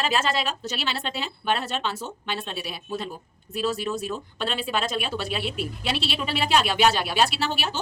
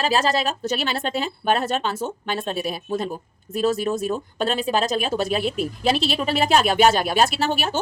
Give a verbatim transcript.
ब्याज आ जाएगा। तो चलिए माइनस करते हैं, बारह हजार पाँच सौ माइनस कर देते हैं मूलधन को, जीरो जीरो जीरो, पंद्रह में से बारह चल गया तो बच गया ये तीन, यानी कि ये टोटल मेरा क्या आ गया, ब्याज आ गया। ब्याज कितना हो गया, तो